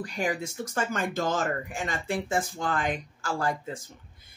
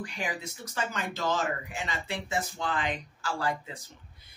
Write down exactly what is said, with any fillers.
hair. This looks like my daughter, and I think that's why I like this one.